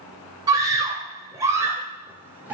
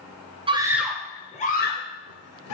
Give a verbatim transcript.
(no speech)